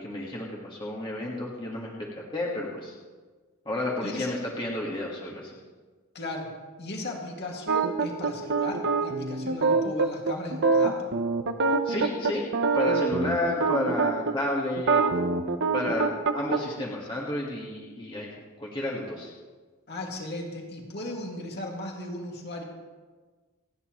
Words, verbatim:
que me dijeron que pasó un evento que yo no me percaté, pero pues ahora la Y policía me es, está pidiendo videos, algo así. claro, ¿y esa aplicación es para celular? La aplicación donde puedo ver las cámaras es una app. Sí, sí, para celular, para tablet, para ambos sistemas, Android y, y iPhone, cualquiera de los dos. Ah, excelente. ¿Y puede ingresar más de un usuario?